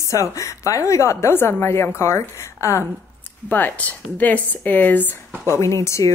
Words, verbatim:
So finally got those out of my damn car. Um, but this is what we need to